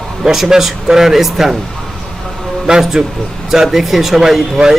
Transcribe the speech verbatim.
বসবাস করার স্থান বাসযোগ্য, যা দেখে সবাই ভয়